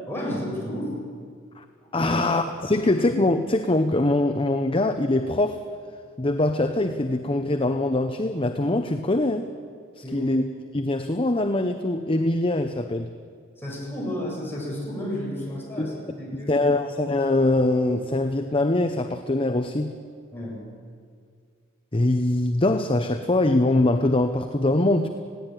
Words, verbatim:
Ouais, mais c'est de ouf. Ah, tu sais que, tu sais que, mon, tu sais que mon, mon, mon gars, il est prof de bachata, il fait des congrès dans le monde entier, mais à tout moment, tu le connais, hein, parce qu'il Et est, il vient souvent en Allemagne et tout. Emilien, il s'appelle. ça se trouve, hein, ça, ça se trouve, même, je l'ai vu sur Insta, c'est qu'il est C'est un, c'est un, c'est un Vietnamien et sa partenaire aussi. Ouais. Et ils dansent à chaque fois, ils vont un peu dans, partout dans le monde.